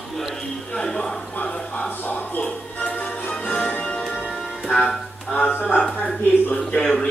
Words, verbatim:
以ได้ว่ามาตรฐานสากลครับสำหรับท่านที่สนใจ